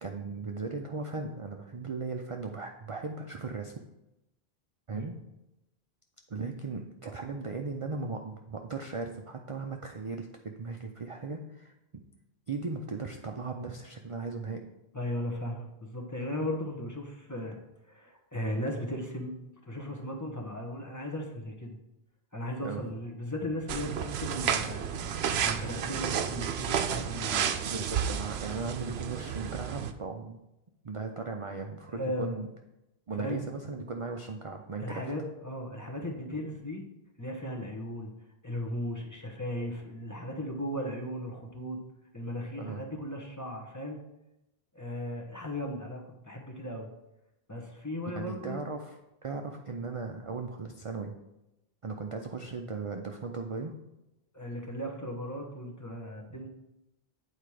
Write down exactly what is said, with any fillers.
كان بالنسبة لي إن هو فن. أنا بحب اللي هي الفن وبحب بحب أشوف الرسم، فاهم. لكن كانت حاجة مضايقاني إن أنا ما ما أقدرش أرسم، حتى مهما تخيلت في دماغي في حاجة إيدي ما بتقدرش تطلعها بنفس الشكل اللي أنا عايزه نهائي. ايوه انا فاهم بالظبط. يعني انا برضه كنت بشوف آه، آه، ناس بترسم، كنت بشوف رسوماتهم فبقى اقول انا عايز ارسم زي كده، انا عايز اوصل أه. ل- بالذات الناس اللي هي بترسم آه، البني ادمين بشكل بالظبط. أنا يعني أنا عندي الوش مكعب، فهو ده طالع معايا المفروض آه، يكون موناليزا فاهم. مثلا يكون معايا وش مكعب ماينكرافت. الحاجات اه الحاجات الديتيلز دي اللي هي فيها العيون، الرموش، الشفايف، الحاجات اللي جوه العيون، الخطوط، المناخير، الحاجات أه. دي كلها، الشعر، فاهم. آه حاجه جامده، انا كنت بحب كده قوي. بس في هوايه يعني برضو. تعرف تعرف إن أنا أول ما خلصت ثانوي أنا كنت عايز أخش ده ده فنون تطبيقية. اللي كان ليها اختبارات وانت قدمت.